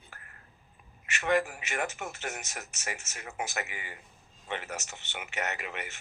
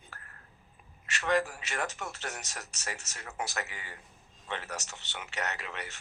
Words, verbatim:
Acho que vai direto pelo trezentos e sessenta, você já consegue validar se tá funcionando, porque a regra vai